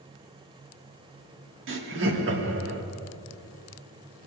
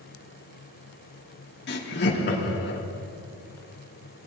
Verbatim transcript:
(no speech)